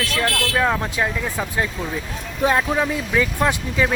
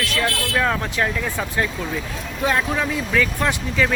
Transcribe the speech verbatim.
Share করবে আর আমার চ্যানেলটাকে সাবস্ক্রাইব করবে। তো এখন আমি ব্রেকফাস্ট নিতে